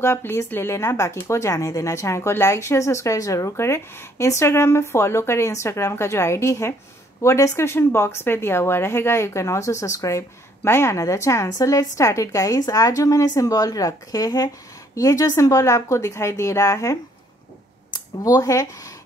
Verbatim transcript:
का प्लीज़ ले लेना, बाकी को जाने देना। चैनल को लाइक शेयर सब्सक्राइब जरूर करें। इंस्टाग्राम में फॉलो करें। इंस्टाग्राम का जो आईडी है वो डिस्क्रिप्शन बॉक्स पे दिया हुआ रहेगा। You can also subscribe by another channel. So let's start it guys. आज जो मैंने सिंबल रखे हैं, ये जो सिंबल आपको दिखाई दे रहा है वो है